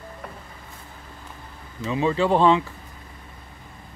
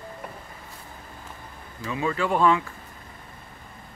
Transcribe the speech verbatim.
No more double honk.